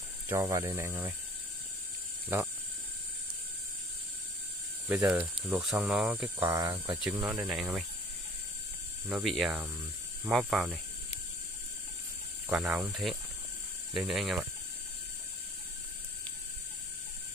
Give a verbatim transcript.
cho vào đây này anh em. Đó. Bây giờ luộc xong nó cái quả quả trứng nó đây này anh em. Nó bị uh, móp vào này. Quả nào cũng thế. Đây nữa anh em ạ.